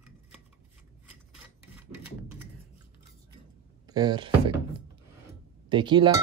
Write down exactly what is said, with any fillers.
Perfecto. Tequila